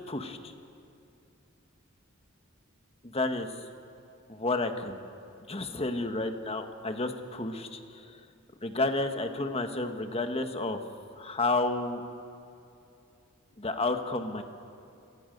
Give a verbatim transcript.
pushed. That is what I can just tell you right now. I just pushed. Regardless, I told myself, regardless of how the outcome might